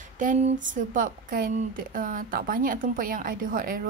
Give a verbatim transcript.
Dan sebabkan uh, tak banyak tempat yang ada hot and